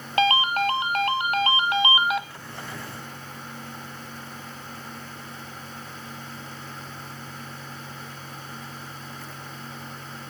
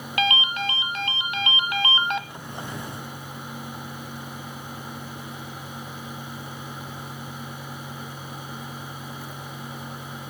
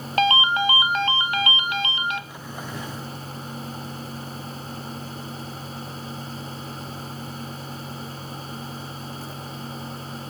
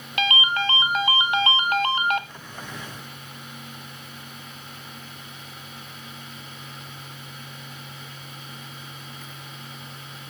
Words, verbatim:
(no speech)